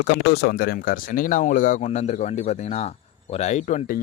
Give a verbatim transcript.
Welcome to சௌந்தர்யம் cars. இன்றைக்கி நான் உங்களுக்காக கொண்டு வந்திருக்க வண்டி பார்த்தீங்கன்னா ஒரு ஐ டுவெண்ட்டி